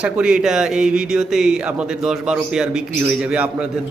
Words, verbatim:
আশা করি এটা এই ভিডিওতেই আমাদের দশ বারো পেয়ার বিক্রি হয়ে যাবে আপনাদের